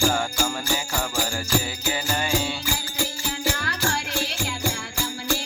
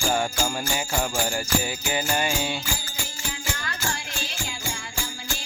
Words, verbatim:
હતા તમને ખબર છે કે નહીં?